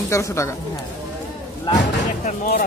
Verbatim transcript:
তেরোশো টাকা। হ্যাঁ, লাভের একটা নর